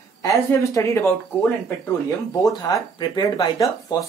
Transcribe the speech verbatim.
As we have studied about coal and petroleum, both are prepared by the fossil